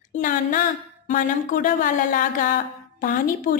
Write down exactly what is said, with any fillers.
నాన్న, మనం కూడా వాళ్ళలాగా పానీపూరి